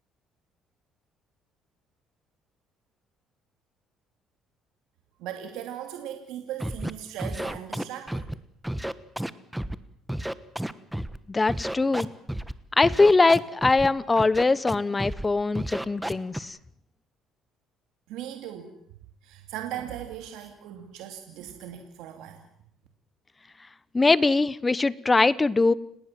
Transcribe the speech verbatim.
But it can also make people feel stressed and distracted. That's true. I feel like I am always on my phone checking things. Me too. Sometimes I wish I could just disconnect for a while. Maybe we should try to do